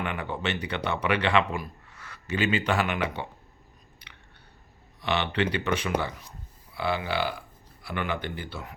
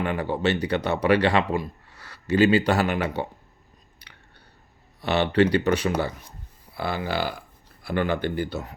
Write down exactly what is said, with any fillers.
na nako, twenty ka tao. Para gahapon, gilimitahan na nako. Uh, twenty person lang ang uh, ano natin dito.